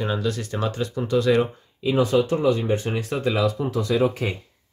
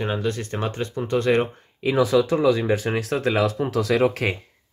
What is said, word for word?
el sistema tres punto cero y nosotros los inversionistas de la dos punto cero, ¿qué?